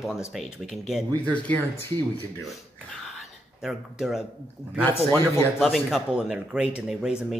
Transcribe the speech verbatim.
on this page. We can get. We, there's guarantee we can do it. God, they're they're a beautiful, wonderful, loving couple, and they're great, and they raise amazing.